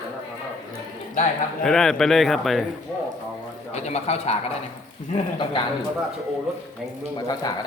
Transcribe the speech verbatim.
ได้ครับไปได้ไปเลยครับไปเราจะมาเข้าฉากก็ได้นะครับต้องการอยู่มาเข้าฉากก็ได้